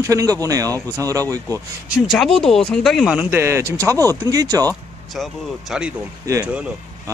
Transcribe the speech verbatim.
편인가 보네요. 네. 부상을 하고 있고. 지금 잡어도 상당히 많은데 지금 잡어 어떤 게 있죠? 잡어 자리돔, 예. 전어.